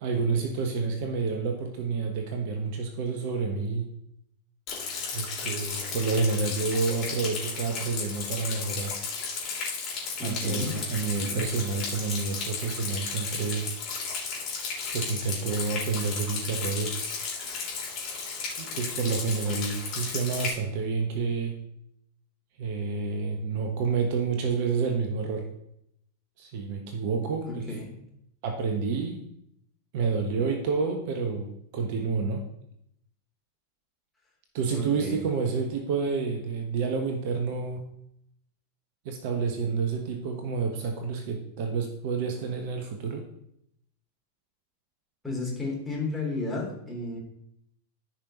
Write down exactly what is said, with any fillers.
algunas situaciones que me dieron la oportunidad de cambiar muchas cosas sobre mí. Este, por lo general yo aprovecho cada problema para mejorar, tanto a nivel personal como a nivel profesional. Siempre pues intento aprender de mis errores. Pues por lo general funciona bastante bien que eh, no cometo muchas veces el mismo error. Si me equivoco, pues Ok. aprendí, me dolió y todo, pero continúo, ¿no? Tú sí Ok. tuviste como ese tipo de, de diálogo interno estableciendo ese tipo como de obstáculos que tal vez podrías tener en el futuro. Pues es que en realidad, eh,